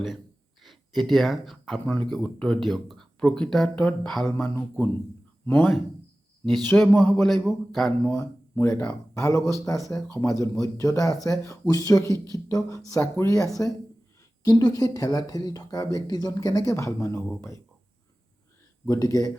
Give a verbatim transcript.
এতিয়া আপোনালোকে উত্তৰ দিয়ক, প্ৰকৃতাৰ্থত ভাল মানুহ কোন? মই? নিশ্চয় মই হ'ব লাগিব, কাৰণ মই মোৰ এটা ভাল অৱস্থা আছে, সমাজত মৰ্যাদা আছে, উচ্চ শিক্ষিত, চাকৰি আছে। কিন্তু সেই ঠেলা ঠেলি থকা ব্যক্তিজন কেনেকৈ ভাল মানুহ হ'ব পাৰিব? গতিকে